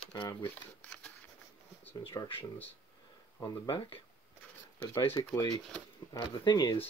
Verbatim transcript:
uh, with some instructions on the back. But basically, uh, the thing is,